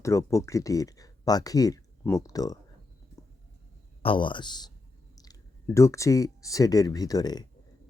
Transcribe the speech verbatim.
প্রকৃতির পাখির মুক্ত আওয়াজ। ঢুকছি শেডের ভিতরে,